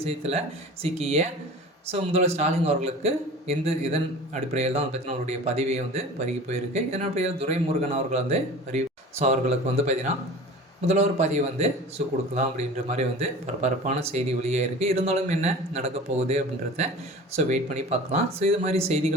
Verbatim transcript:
விஷயத்தில் சிக்கிய ஸோ முதல்வர் ஸ்டாலின் அவர்களுக்கு இந்த இதன் அடிப்படையில் தான் பார்த்தீங்கன்னா அவருடைய பதவியை வந்து பறிக்க போயிருக்கு. இதன் அடிப்படையில் துரைமுருகன் அவர்கள் வந்து அறிவு ஸோ அவர்களுக்கு வந்து பார்த்தீங்கன்னா முதல்வர் பதவி வந்து சு கொடுக்கலாம் அப்படின்ற மாதிரி வந்து பரபரப்பான செய்தி வெளியே இருக்குது. இருந்தாலும் என்ன நடக்க போகுது அப்படின்றத ஸோ வெயிட் பண்ணி பார்க்கலாம். ஸோ இது மாதிரி செய்திகள்